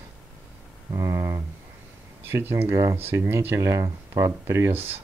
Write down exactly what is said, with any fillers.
фитинга соединителя под пресс